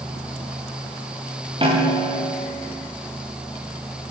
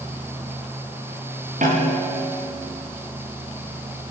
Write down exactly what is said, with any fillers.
(no speech)